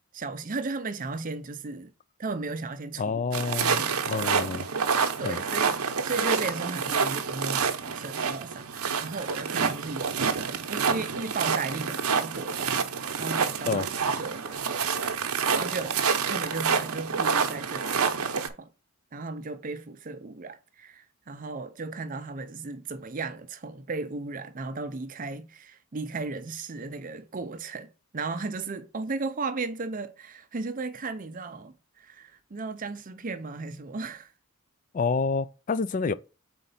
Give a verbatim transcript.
消息，他觉得他们想要先就是他们没有想要先处理。哦，嗯，对，对，所以所以就会变成说很多人就女生都要上课，然后我的课就是有那个，因为因为报价一定很高，然后就对，然后就他们就可能就暴露在这里的情况，然后他们就被辐射污染，然后就看到他们就是怎么样从被污染，然后到离开离开人世的那个过程，然后他就是哦，那个画面真的很像在看，你知道你知道僵尸片吗？还是什么？哦，他是真的有